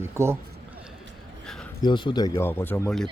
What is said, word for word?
있고 여수대교하고 저 멀리